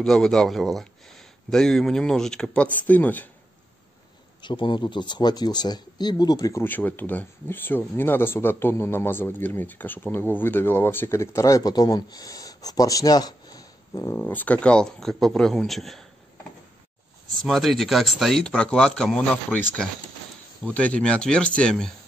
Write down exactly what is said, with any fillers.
Сюда выдавливала. Даю ему немножечко подстынуть, чтобы он тут вот схватился. И буду прикручивать туда. И все. Не надо сюда тонну намазывать герметика, чтобы он его выдавило во все коллектора. И потом он в поршнях э, скакал, как попрыгунчик. Смотрите, как стоит прокладка моновпрыска. Вот этими отверстиями